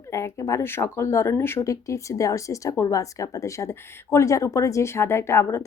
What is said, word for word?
একেবারে সকল ধরনের সঠিক টিপস দেওয়ার চেষ্টা করবো আজকে আপনাদের সাথে। কলিজার উপরে যে সাদা একটা আবরণ